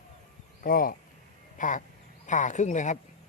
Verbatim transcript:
ก็ผ่าผ่าครึ่งเลยครับ